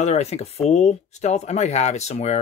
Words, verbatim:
Another, I think, a full stealth. I might have it somewhere.